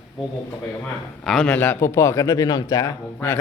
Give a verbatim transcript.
โมโมกับไปกับมากเอานั่นแหละพวกพ่อกันด้วยพี่น้องจ๋า